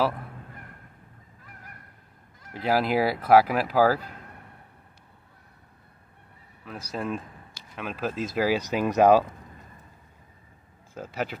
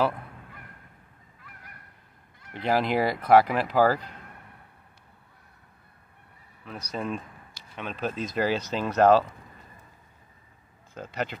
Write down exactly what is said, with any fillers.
We're down here at Clackamas Park. I'm going to send, I'm going to put these various things out. It's a petrified